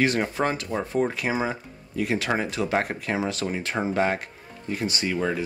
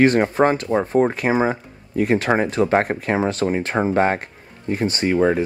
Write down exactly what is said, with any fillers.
Using a front or a forward camera, you can turn it to a backup camera, so when you turn back, you can see where it is